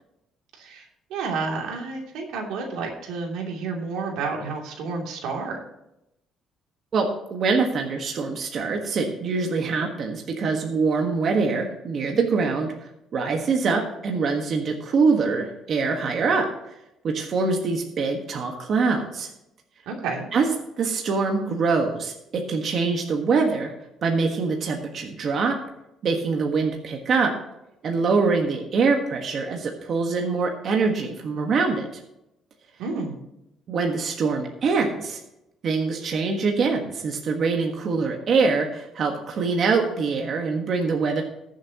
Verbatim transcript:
Yeah, I think I would like to maybe hear more about how storms start. Well, when a thunderstorm starts, it usually happens because warm, wet air near the ground rises up and runs into cooler air higher up, which forms these big, tall clouds. Okay. As the storm grows, it can change the weather by making the temperature drop, making the wind pick up, and lowering the air pressure as it pulls in more energy from around it. Mm, When the storm ends, things change again since the rain and cooler air help clean out the air and bring the weather